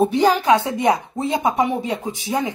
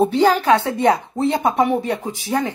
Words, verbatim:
obi anka ase bia wo ye papa ma obi akotua ne